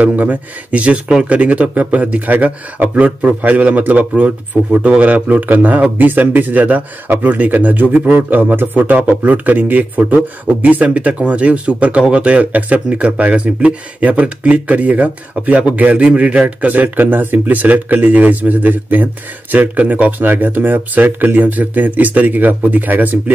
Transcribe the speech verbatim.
करूंगा मैं। नीचे स्क्रॉल करेंगे तो आपको दिखाएगा अपलोड प्रोफाइल वाला, मतलब अपलोड फोटो वगैरह अपलोड करना है और बीस एमबी से ज्यादा अपलोड नहीं करना है। जो भी मतलब फोटो आप अपलोड करेंगे एक फोटो वो बीस एमबी तक होना चाहिए, उससे ऊपर का होगा तो एक्सेप्ट नहीं कर पाएगा। सिंपली यहाँ पर क्लिक करिएगा और फिर आपको गैलरी में रिडायरेक्ट कर सेलेक्ट करना है। सिंपली सेलेक्ट कर लीजिएगा, इसमें से देख सकते हैं सेलेक्ट करने का ऑप्शन आ गया, तो मैं अब सेलेक्ट कर लिया। हम देख सकते हैं इस तरीके का आपको दिखाएगा। सिंपली